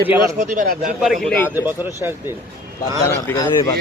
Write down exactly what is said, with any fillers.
বৃহস্পতিবার বছরের শেষ দিন।